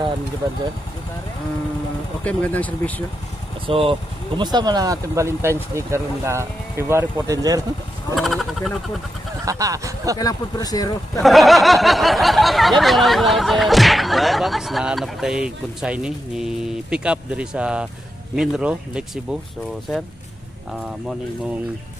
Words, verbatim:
Japan, sir? Uh, okay, magandang serbisyo. So, kumusta man ang ating Valentine's Day karon na February fourteen, sir? Oh, okay lang po. Okay lang po, pero zero. Yan, wala wala, sir. Box na napatay consignee ni pick up dari sa Minro, Lake Cebu. So, sir, uh, morning mong